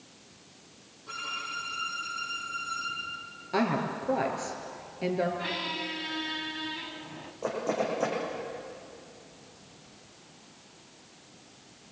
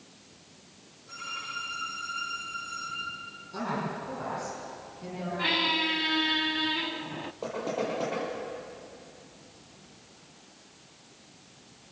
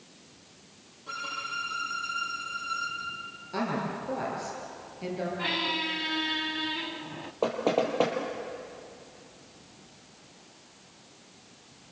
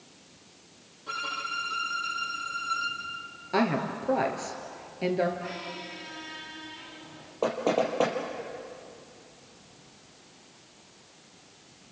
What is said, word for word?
I have the price, and our